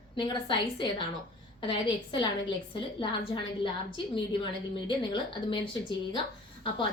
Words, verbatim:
നിങ്ങളുടെ സൈസ് ഏതാണോ, അതായത് എക്സൽ ആണെങ്കിൽ എക്സൽ, ലാർജ് ആണെങ്കിൽ ലാർജ്, മീഡിയം ആണെങ്കിൽ മീഡിയം, നിങ്ങൾ അത് മെൻഷൻ ചെയ്യുക. അപ്പോൾ